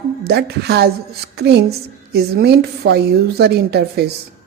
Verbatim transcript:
that has screens is meant for user interface.